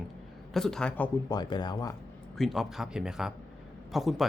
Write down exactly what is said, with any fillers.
แล้วสุดท้ายพอคุณปล่อยไปแล้วอะ Queen of Cups เห็นไหมครับพอคุณปล่อย